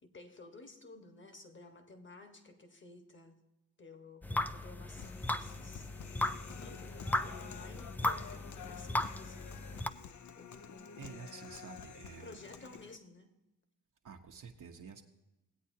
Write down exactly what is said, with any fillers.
E tem todo um estudo, né, sobre a matemática que é feita pelo pela programação desses É, assim, sabe? O projeto é o mesmo, né? Ah, com certeza. E as